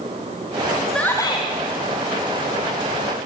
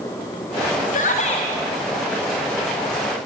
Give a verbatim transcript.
(no speech)